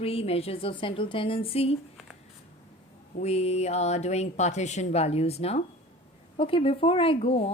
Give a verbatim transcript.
Three measures of central tendency. We are doing partition values now. Okay, before I go